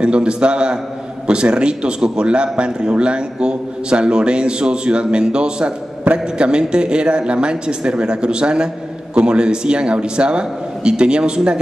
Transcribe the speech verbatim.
en donde estaba pues Cerritos, Cocolapan, Río Blanco, San Lorenzo, Ciudad Mendoza. Prácticamente era la Manchester veracruzana, como le decían a Orizaba, y teníamos una